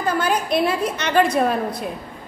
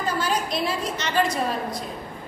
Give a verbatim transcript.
તમારે એનાથી આગળ જવાનું છે.